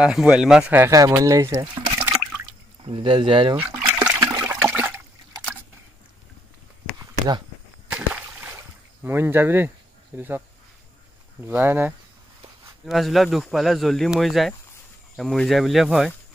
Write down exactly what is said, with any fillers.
বইল মাছ খাই খাই আমনি লাগিছে যেতিয়া জীয়াই দিওঁ যা মৰি যাবি দেই সেইটো চাওক যোৱাই নাই মাছবিলাক দুখ পালে জল্দি মৰি যায় মৰি যায় বুলিয়ে ভয়